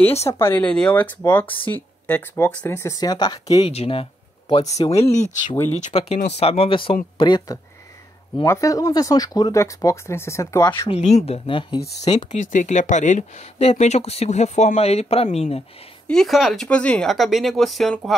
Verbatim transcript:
Esse aparelho ali é o Xbox, Xbox trezentos e sessenta Arcade, né? Pode ser um Elite. O Elite, para quem não sabe, é uma versão preta. Uma, uma versão escura do Xbox trezentos e sessenta que eu acho linda, né? E sempre quis ter aquele aparelho. De repente eu consigo reformar ele pra mim, né? E cara, tipo assim, acabei negociando com o